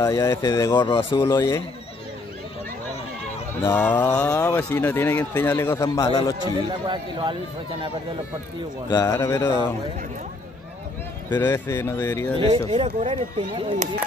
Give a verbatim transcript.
Ya este de gorro azul, oye. No, pues si no tiene que enseñarle cosas malas a los chicos. Claro, pero... Pero ese no debería de eso. Era cobrar el penal.